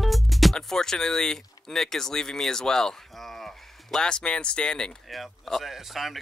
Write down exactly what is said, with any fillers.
Unfortunately, Nick is leaving me as well. Uh, Last man standing. Yeah, it's, uh, it's time to